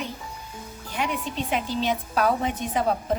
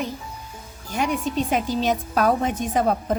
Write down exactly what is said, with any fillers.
ह्या रेसिपीसाठी मी आज पावभाजीचा वापर